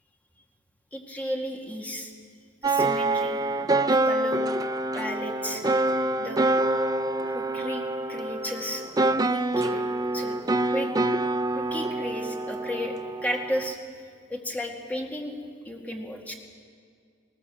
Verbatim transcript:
It really is. The symmetry, the color palettes, the quirky creatures, quirky, cre- sorry, quick, quirky craze, uh, crea- characters. It's like painting you can watch.